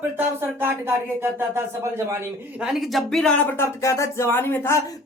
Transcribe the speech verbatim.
Pratap sir काट काट के करता था सबल जवानी में, यानी कि जब भी राणा प्रताप कहता जवानी में था